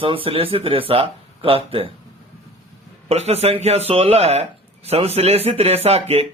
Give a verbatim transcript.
संश्लेषित रेशा कहते हैं। प्रश्न संख्या सोलह है, संश्लेषित रेशा के